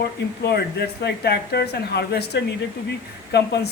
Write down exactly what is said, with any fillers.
employed. That's like tractors and harvester needed to be compensated.